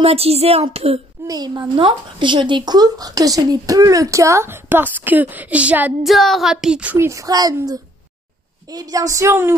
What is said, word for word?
traumatisée un peu. Mais maintenant, je découvre que ce n'est plus le cas parce que j'adore Happy Tree Friend. Et bien sûr, nous